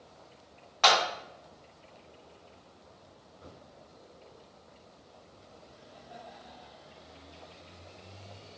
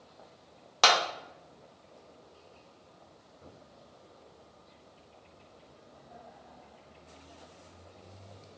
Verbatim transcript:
(no speech)